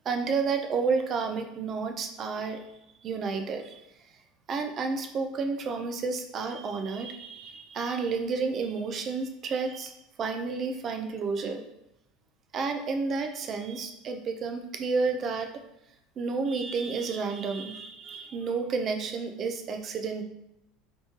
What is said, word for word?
until that old karmic knots are united and unspoken promises are honored and lingering emotions threads finally find closure. And in that sense, it becomes clear that no meeting is random, no connection is accidental,